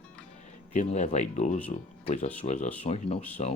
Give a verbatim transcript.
Quem não é vaidoso, pois as suas ações não são